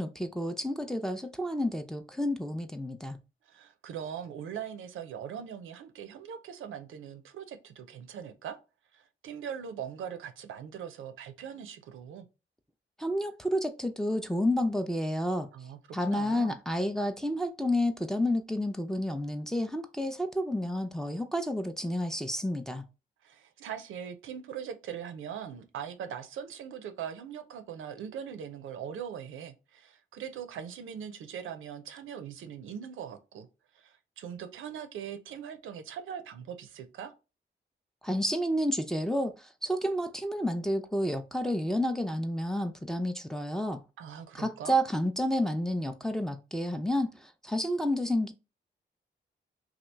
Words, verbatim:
높이고 친구들과 소통하는 데도 큰 도움이 됩니다. 그럼 온라인에서 여러 명이 함께 협력해서 만드는 프로젝트도 괜찮을까? 팀별로 뭔가를 같이 만들어서 발표하는 식으로. 협력 프로젝트도 좋은 방법이에요. 아, 다만 그렇구나. 아이가 팀 활동에 부담을 느끼는 부분이 없는지 함께 살펴보면 더 효과적으로 진행할 수 있습니다. 사실 팀 프로젝트를 하면 아이가 낯선 친구들과 협력하거나 의견을 내는 걸 어려워해. 그래도 관심 있는 주제라면 참여 의지는 있는 것 같고. 좀 더 편하게 팀 활동에 참여할 방법이 있을까? 관심 있는 주제로 소규모 팀을 만들고 역할을 유연하게 나누면 부담이 줄어요. 아, 각자 그럴까? 강점에 맞는 역할을 맡게 하면 자신감도 생기고